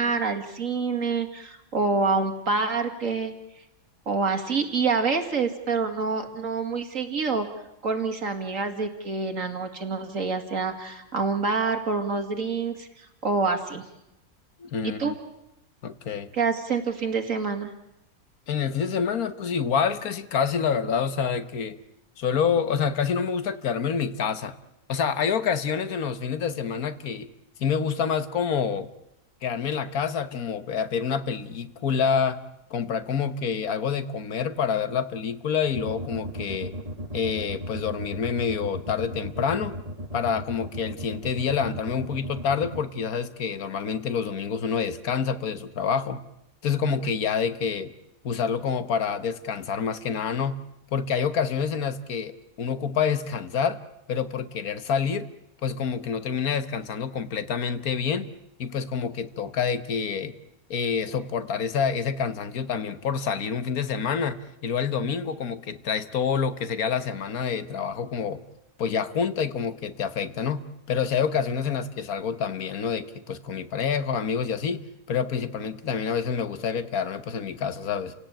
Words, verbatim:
al cine o a un parque o así, y a veces, pero no, no muy seguido, con mis amigas de que en la noche, no sé, ya sea a un bar por unos drinks o así. ¿Y Mm, tú? ok. ¿Qué haces en tu fin de semana? En el fin de semana, pues igual, casi casi, la verdad, o sea, de que solo, o sea, casi no me gusta quedarme en mi casa. O sea, hay ocasiones en los fines de semana que sí me gusta más como quedarme en la casa, como ve- ver una película, comprar como que algo de comer para ver la película y luego como que, eh, pues dormirme medio tarde temprano, para como que el siguiente día levantarme un poquito tarde, porque ya sabes que normalmente los domingos uno descansa pues de su trabajo. Entonces como que ya de que usarlo como para descansar más que nada, ¿no? Porque hay ocasiones en las que uno ocupa descansar, pero por querer salir, pues como que no termina descansando completamente bien y pues como que toca de que eh, soportar esa, ese cansancio también por salir un fin de semana y luego el domingo como que traes todo lo que sería la semana de trabajo como pues ya junta y como que te afecta, ¿no? Pero sí hay ocasiones en las que salgo también, ¿no? De que pues con mi pareja, amigos y así, pero principalmente también a veces me gusta de quedarme pues en mi casa, ¿sabes?